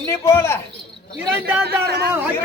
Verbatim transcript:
நீ போல இரண்டாம் தாரமா